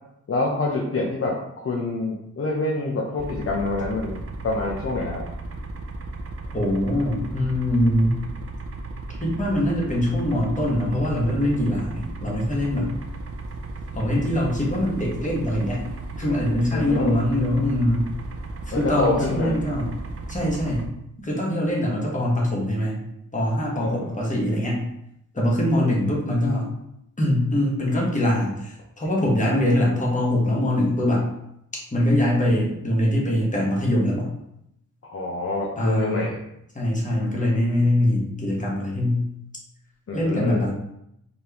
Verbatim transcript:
แล้วพอจุดเปลี่ยนที่แบบคุณเลิกเล่นแบบพวกกิจกรรมแนวนั้นมันประมาณช่วงไหนครับโอ้อืมคิดว่ามันน่าจะเป็นช่วงมต้นนะเพราะว่าเราเริ่มเล่นกีฬาไงเราไม่ค่อยเล่นแบบของเล่นที่เราคิดว่ามันเด็กเล่นอะไรเงี้ยคือมันอาจจะเป็นค่านิยมมั้งไม่รู้อืมคือตอนที่เล่นก็ใช่ใช่คือตอนที่เราเล่นน่ะมันก็ประมาณประถมใช่ไหมปห้าปหกปสี่อะไรเงี้ยแต่พอขึ้นมหนึ่งปุ๊บมันก็อืมอืมเป็นก็กีฬาเพราะว่าผมย้ายโรงเรียนนี่แหละพอมหกแล้วมหนึ่งปุ๊บแบบมันก็ย้ายไปโรงเรียนที่ไปแต่มัธยมแล้วอะอ๋ออ่าโรงเรียนใหม่ใช่ใช่มันก็เลยไม่ไม่ได้มีกิจกรรมอะไรที่อืเล่นกันแบบม